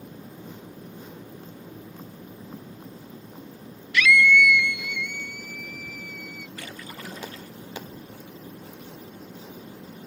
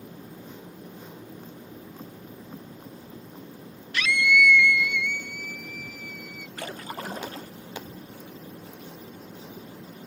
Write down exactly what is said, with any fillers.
(no speech)